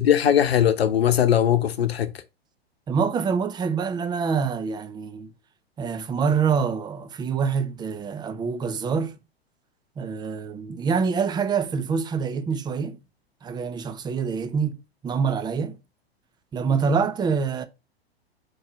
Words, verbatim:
دي حاجة حلوة. طب ومثلا لو موقف مضحك؟ الموقف المضحك بقى اللي انا يعني آه، في مرة في واحد آه، ابوه جزار، آه، يعني قال حاجة في الفسحة ضايقتني شوية، حاجة يعني شخصية ضايقتني، نمر عليا. لما طلعت